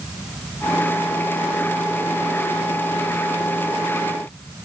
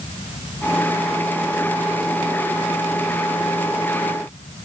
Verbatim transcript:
(no speech)